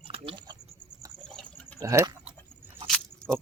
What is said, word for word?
Lahat.